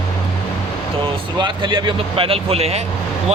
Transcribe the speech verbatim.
तो शुरुआत के लिए अभी हम लोग पैनल खोले हैं।